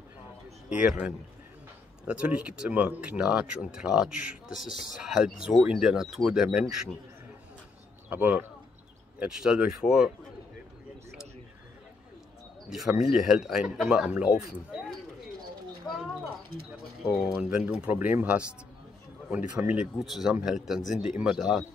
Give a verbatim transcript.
ehren. Natürlich gibt es immer Knatsch und Tratsch. Das ist halt so in der Natur der Menschen. Aber jetzt stellt euch vor, die Familie hält einen immer am Laufen. Und wenn du ein Problem hast und die Familie gut zusammenhält, dann sind die immer da.